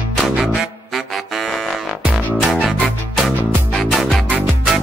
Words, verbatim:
(no speech)